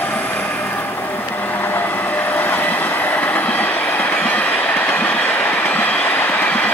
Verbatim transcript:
(no speech)